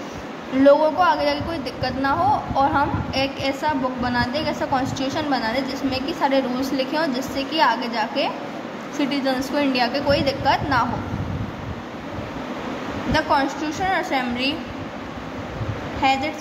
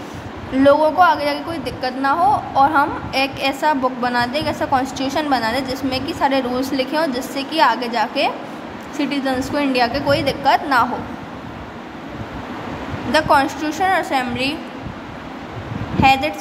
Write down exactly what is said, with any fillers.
लोगों को आगे जाके कोई दिक्कत ना हो, और हम एक ऐसा बुक बना दें, एक ऐसा कॉन्स्टिट्यूशन बना दें जिसमें कि सारे रूल्स लिखे हों, जिससे कि आगे जाके सिटीजन्स को इंडिया के कोई दिक्कत ना हो। The constitution assembly has its